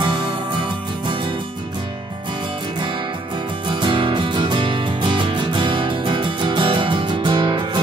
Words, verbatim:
(no speech)